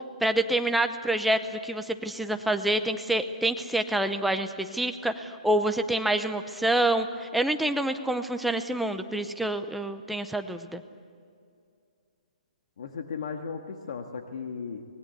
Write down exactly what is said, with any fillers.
para determinados projetos o que você precisa fazer tem que ser, tem que ser aquela linguagem específica, ou você tem mais de uma opção? Eu não entendo muito como funciona esse mundo, por isso que eu, eu tenho essa dúvida. Você tem mais de uma opção, só que